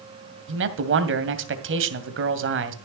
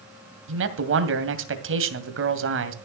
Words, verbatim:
He met the wonder and expectation of the girl's eyes.